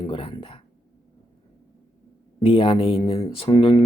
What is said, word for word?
걸 한다. 네 안에 있는 성령님